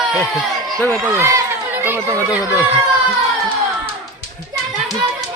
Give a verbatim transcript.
Tunggu, tunggu. Tunggu, tunggu, tunggu, tunggu.